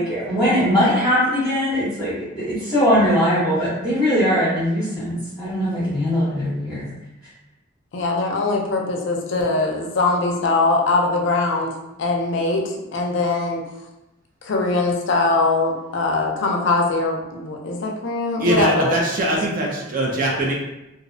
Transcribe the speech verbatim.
When it might happen again, it's like it's so unreliable, but they really are a nuisance. I don't know if I can handle it every year. Yeah, their only purpose is to zombie style out of the ground and mate, and then Korean style uh, kamikaze, or what is that Korean? Yeah, that, but that's Ja- I think that's uh, Japanese.